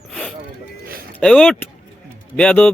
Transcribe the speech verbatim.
এই উঠ বেয়াদব।